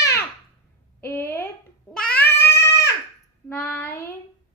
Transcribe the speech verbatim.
eight, nine,